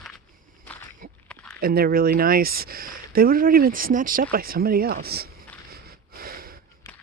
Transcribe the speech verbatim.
and they're really nice, they would have already been snatched up by somebody else.